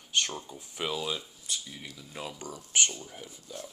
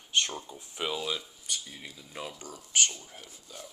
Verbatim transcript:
circle fill it. It's eating the number, so we're headed that way.